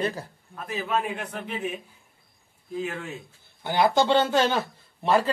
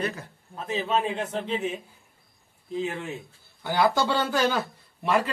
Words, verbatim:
आता हे पाणी का सभ्य दे की हिरो आहे आणि आतापर्यंत आहे ना मार्केट